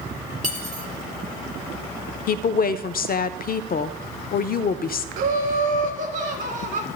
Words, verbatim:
Keep away from sad people, or you will be